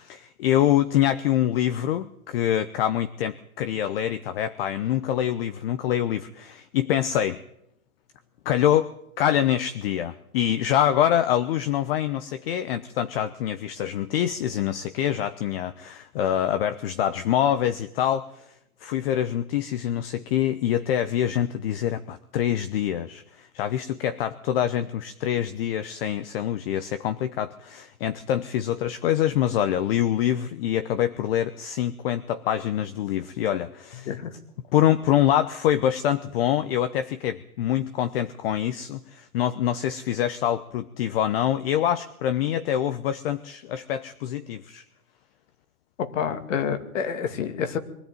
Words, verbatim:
Eu tinha aqui um livro que, que há muito tempo queria ler e estava, é pá, eu nunca leio o livro, nunca leio o livro. E pensei, calhou, calha neste dia. E já agora a luz não vem, não sei o quê. Entretanto já tinha visto as notícias e não sei o quê, já tinha uh, aberto os dados móveis e tal. Fui ver as notícias e não sei o quê e até havia gente a dizer, é pá, três dias. Já viste o que é estar toda a gente uns três dias sem, sem luz? Ia ser complicado. Entretanto fiz outras coisas, mas olha, li o livro e acabei por ler cinquenta páginas do livro. E olha, por um, por um lado foi bastante bom, eu até fiquei muito contente com isso. Não, não sei se fizeste algo produtivo ou não. Eu acho que para mim até houve bastantes aspectos positivos. Opa, é, é assim, essa